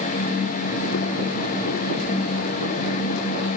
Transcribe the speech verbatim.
(no speech)